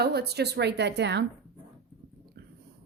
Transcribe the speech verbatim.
let's just write that down.